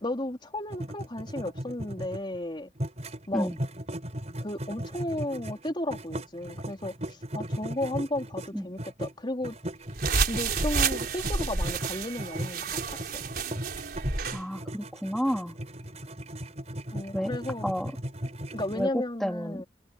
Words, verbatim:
나도 처음에는 큰 관심이 없었는데 막 응. 그 엄청 뜨더라고 요즘. 그래서 '아 저거 한번 봐도 음. 재밌겠다.' 그리고 근데 좀 호불호가 많이 갈리는 영화인 것 같았어. 아 그렇구나. 어 왜? 그래서 어 그러니까 외국 때문 왜냐면은